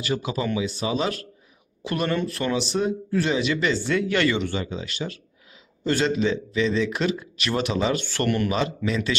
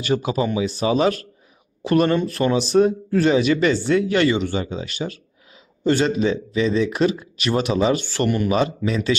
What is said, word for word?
açılıp kapanmayı sağlar. Kullanım sonrası güzelce bezle yayıyoruz arkadaşlar. Özetle V D kırk civatalar, somunlar, menteşe